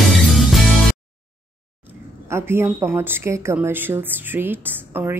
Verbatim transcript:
अभी हम पहुंच गए कमर्शियल स्ट्रीट्स और